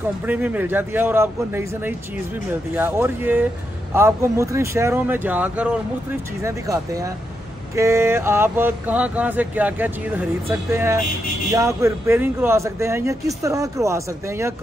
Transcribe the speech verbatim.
Company भी मिल जाती है और आपको नई से नई चीज़ भी मिलती है। और ये आपको मुख्तलिफ शहरों में जाकर और मुख्तलिफ चीज़ें दिखाते हैं कि आप कहाँ कहाँ से क्या क्या चीज़ खरीद सकते हैं, या कोई रिपेयरिंग करवा सकते हैं या किस तरह करवा सकते हैं, या